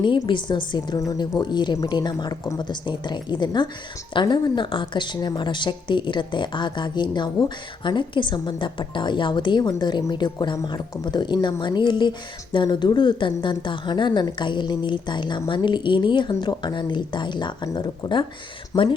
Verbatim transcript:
ಏನೇ ಬಿಸ್ನೆಸ್ ಇದ್ರೂ ನೀವು ಈ ರೆಮಿಡಿನ ಮಾಡ್ಕೊಬೋದು ಸ್ನೇಹಿತರೆ. ಇದನ್ನು ಹಣವನ್ನು ಆಕರ್ಷಣೆ ಮಾಡೋ ಶಕ್ತಿ ಇರುತ್ತೆ. ಹಾಗಾಗಿ ನಾವು ಹಣಕ್ಕೆ ಸಂಬಂಧಪಟ್ಟ ಯಾವುದೇ ಒಂದು ರೆಮಿಡಿ ಕೂಡ ಮಾಡ್ಕೊಬೋದು. ಇನ್ನು ಮನೆಯಲ್ಲಿ ನಾನು ದುಡಿದು ತಂದಂಥ ಹಣ ನನ್ನ ಕೈಯಲ್ಲಿ ನಿಲ್ತಾ ಇಲ್ಲ, ಮನೇಲಿ ಏನೇ ಅಂದರೂ ಹಣ ನಿಲ್ತಾ ಇಲ್ಲ ಅನ್ನೋರು ಕೂಡ ಮನೆ